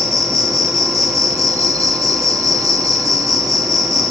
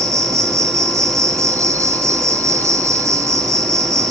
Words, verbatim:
(no speech)